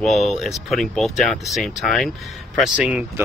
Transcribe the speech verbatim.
well as putting both down at the same time, pressing the